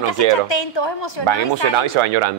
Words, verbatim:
No quiero. Van emocionados y se van llorando.